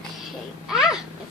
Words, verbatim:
Okay. Ah!